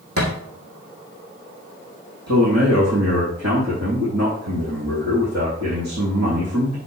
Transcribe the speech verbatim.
Ptolemaio, from your account of him, would not commit a murder without getting some money from